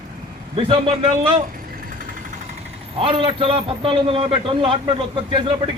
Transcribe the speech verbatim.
December నెలలో ఆరు లక్షల పద్నాలుగు వందల నలభై టన్నుల హాట్ మెటల్ ఉత్పత్తి చేసినప్పటికీ